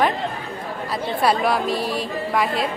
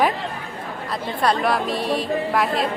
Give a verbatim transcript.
आता चाललो आम्ही बाहेर.